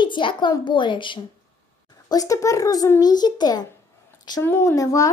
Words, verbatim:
Як вам боляче? Ось тепер розумієте, чому не важко